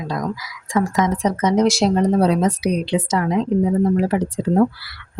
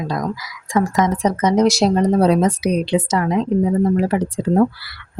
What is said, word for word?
ഉണ്ടാകും. സംസ്ഥാന സർക്കാരിൻ്റെ വിഷയങ്ങൾ എന്ന് പറയുമ്പോൾ സ്റ്റേറ്റ് ലിസ്റ്റാണ്. ഇന്നലെ നമ്മൾ പഠിച്ചിരുന്നു